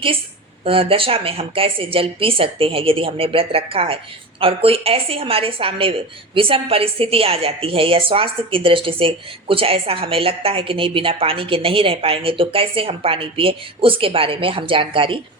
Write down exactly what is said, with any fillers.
किस दशा में हम कैसे जल पी सकते हैं यदि हमने व्रत रखा है और कोई ऐसी हमारे सामने विषम परिस्थिति आ जाती है या स्वास्थ्य की दृष्टि से कुछ ऐसा हमें लगता है कि नहीं बिना पानी के नहीं रह पाएंगे, तो कैसे हम पानी पिए उसके बारे में हम जानकारी